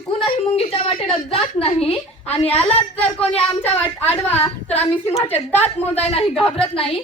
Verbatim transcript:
कुणाही मुंगीच्या वाटेला जात नाही आणि आलाच जर कोणी आमच्या वाट आडवा तर आम्ही सिंहाचे दात मोजायलाही घाबरत नाही.